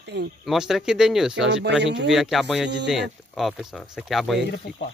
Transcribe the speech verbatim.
Tem. Mostra aqui, Denilson, pra gente ver aqui a banha de dentro. Ó, pessoal, essa aqui é a banha de fica.